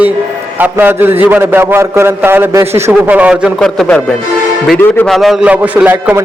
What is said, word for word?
আপনারা যদি জীবনে ব্যবহার করেন তাহলে বেশি শুভ ফল অর্জন করতে পারবেন। ভিডিওটি ভালো লাগলে অবশ্যই লাইক কমেন্ট